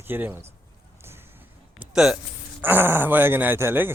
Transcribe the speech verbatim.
kerak emas. Bitta boyagini aytaylik.